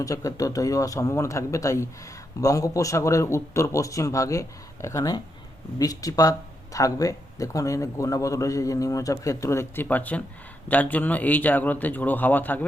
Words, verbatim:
নিম্নচাপ তৈরি হওয়ার সম্ভাবনা থাকবে। তাই বঙ্গোপসাগরের উত্তর পশ্চিম ভাগে এখানে বৃষ্টিপাত থাকবে। দেখুন এখানে ঘূর্ণাবর্ত রয়েছে, যে নিম্নচাপ ক্ষেত্র দেখতেই পাচ্ছেন, যার জন্য এই জায়গাগুলোতে ঝোড়ো হাওয়া থাকবে।